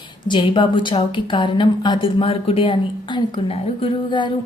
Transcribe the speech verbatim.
జయబాబు చావుకి కారణం ఆ దుర్మార్గుడే అని అనుకున్నారు గురువుగారు.